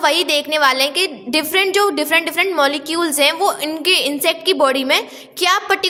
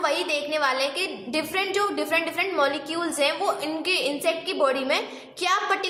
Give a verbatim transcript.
वही देखने वाले हैं कि डिफरेंट जो डिफरेंट डिफरेंट मॉलिक्यूल्स हैं वो इनके इंसेक्ट की बॉडी में क्या पर्टिकुलर